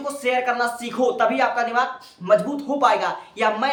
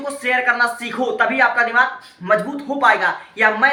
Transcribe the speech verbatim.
को शेयर करना सीखो, तभी आपका दिमाग मजबूत हो पाएगा। या मैं